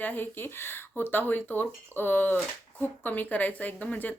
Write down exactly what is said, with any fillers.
आहे की होता होईल तो खूप कमी करायचं एकदम, म्हणजे